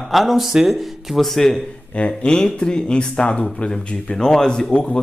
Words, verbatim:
A não ser que você é, entre em estado, por exemplo, de hipnose ou que você